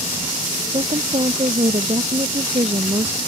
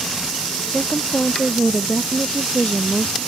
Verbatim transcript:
Circumstances made a definite decision most